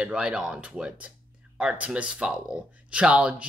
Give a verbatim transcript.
Get right on to it. Artemis Fowl, child